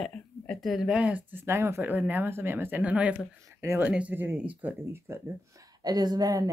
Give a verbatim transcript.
at det hver jeg snakker med folk, og det nærmer sig mere med standard, når jeg får, og jeg har været næste, fordi det er iskoldt, det er iskoldt, at det er så hver